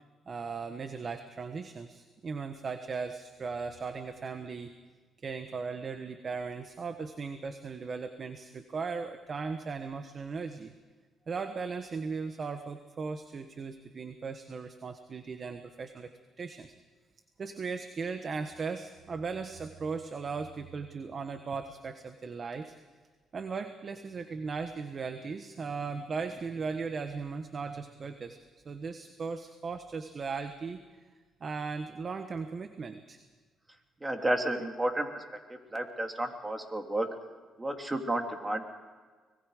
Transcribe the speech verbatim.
uh, major life transitions, even such as uh, starting a family, caring for elderly parents, or pursuing personal developments require time and emotional energy. Without balance, individuals are fo- forced to choose between personal responsibilities and professional expectations. This creates guilt and stress. A balanced approach allows people to honor both aspects of their lives. When workplaces recognize these realities, uh, employees feel valued as humans, not just workers. So, this force fosters loyalty and long term commitment. Yeah, that's an important perspective. Life does not pause for work. Work should not demand